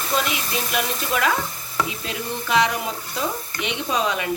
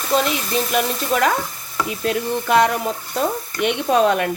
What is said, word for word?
కొని దీంట్లో నుంచి కూడా ఈ పెరుగు కారం మొత్తం ఏగిపోవాలండి.